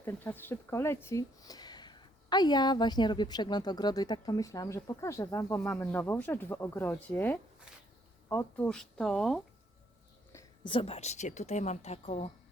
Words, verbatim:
Ten czas szybko leci, a ja właśnie robię przegląd ogrodu i tak pomyślałam, że pokażę Wam, bo mamy nową rzecz w ogrodzie. Otóż to, zobaczcie, tutaj mam taką